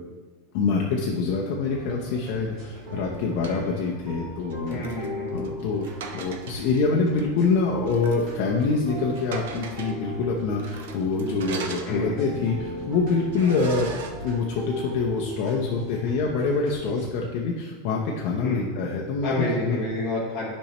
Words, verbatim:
Market से गुज़रा था, मेरे ख़्याल से शायद रात के बारह बजे थे। तो अ, तो अ, उस एरिया में ना बिल्कुल ना अ, फैमिलीज़ निकल के आती थी, बिल्कुल अपना वो जो औरतें थी, वो बिल्कुल अ, वो छोटे-छोटे वो स्टॉल्स होते हैं या बड़े-बड़े स्टॉल्स करके भी वहाँ पे खाना हुँ। मिलता है। तो मैं मुझे अमेज़िंग, अमेज़िंग और खान